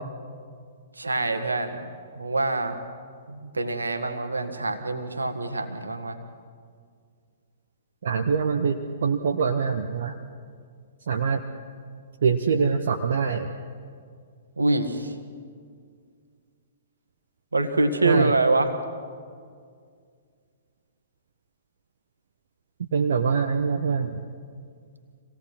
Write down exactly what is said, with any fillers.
ใช่เพื่อนมึงว่าเป็นยังไงบ้างวะเพื่อนฉากที่มึงชอบมีฉากไหนบ้างวะการที่ว่ามันไปค้นพบว่าเพื่อนว่าสามารถคืนชีพไดโนเสาร์ได้อุ้ยมันคือชื่ออะไรใช่วะเป็นแบบว่าเพื่อน